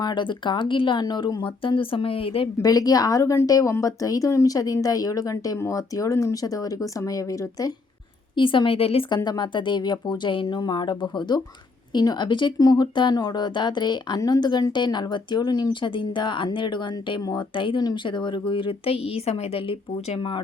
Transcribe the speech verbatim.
ಮಾಡೋದಕ್ಕಾಗಿಲ್ಲ ಅನ್ನೋರು ಮತ್ತೊಂದು ಸಮಯ ಇದೆ. ಬೆಳಿಗ್ಗೆ ಆರು ಗಂಟೆ ಒಂಬತ್ತೈದು ನಿಮಿಷದಿಂದ ಏಳು ಗಂಟೆ ಮೂವತ್ತೇಳು ನಿಮಿಷದವರೆಗೂ ಸಮಯವಿರುತ್ತೆ. ಈ ಸಮಯದಲ್ಲಿ ಸ್ಕಂದಮಾತಾ ದೇವಿಯ ಪೂಜೆಯನ್ನು ಮಾಡಬಹುದು. ಇನ್ನು ಅಭಿಜಿತ್ ಮುಹೂರ್ತ ನೋಡೋದಾದರೆ ಹನ್ನೊಂದು ಗಂಟೆ ನಲವತ್ತೇಳು ನಿಮಿಷದಿಂದ ಹನ್ನೆರಡು ಗಂಟೆ ಮೂವತ್ತೈದು ನಿಮಿಷದವರೆಗೂ ಇರುತ್ತೆ. ಈ ಸಮಯದಲ್ಲಿ ಪೂಜೆ ಮಾಡಿ